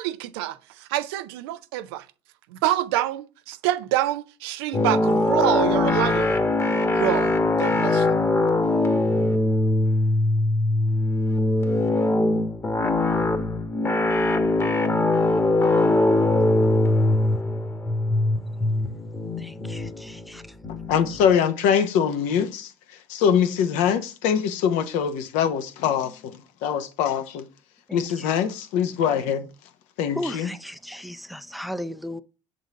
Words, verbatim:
I said, do not ever bow down, step down, shrink back. Raw, you're a lion. Raw. God bless you. I'm sorry, I'm trying to unmute. So, Missus Hanks, thank you so much, Elvis. That was powerful. That was powerful. Thank Missus you. Hanks, please go ahead. Thank Oh, you. thank you, Jesus. Hallelujah.